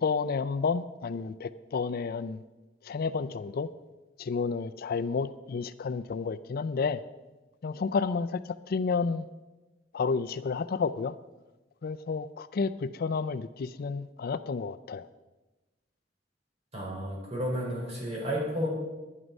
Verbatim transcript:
번에 한 번? 아니면 백 번에 한 세네 번 정도 지문을 잘못 인식하는 경우가 있긴 한데, 그냥 손가락만 살짝 틀면 바로 인식을 하더라고요. 그래서 크게 불편함을 느끼지는 않았던 것 같아요. 아, 그러면 혹시 아이폰